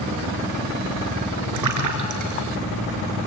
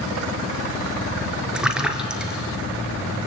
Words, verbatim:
(no speech)